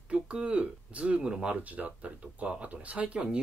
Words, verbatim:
局 Zoom のマルチだったりとか、あとね最近はニ